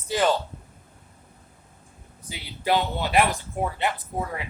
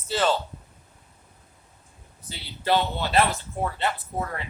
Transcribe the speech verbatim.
Still. So you don't want, that was a quarter, that was quarter inch